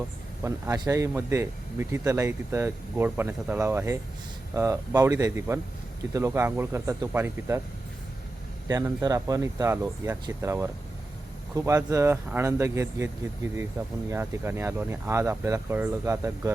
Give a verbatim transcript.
पण आशाईमध्ये मिठी तलाई तिथं गोड पाण्याचा तलाव आहे, बावडीत आहे ती, पण तिथं लोक आंघोळ करतात, तो पाणी पितात. त्यानंतर आपण इथं आलो या क्षेत्रावर. खूप आज आनंद घेत घेत घेत घेत आपण या ठिकाणी आलो आणि आज आपल्याला कळलं का आता गर